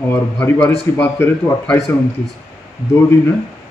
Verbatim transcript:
और भारी बारिश की बात करें तो अट्ठाईस से उनतीस दो दिन है